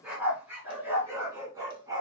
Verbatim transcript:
(no speech)